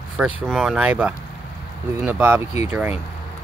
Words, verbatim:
fresh from our neighbour, living the barbecue dream.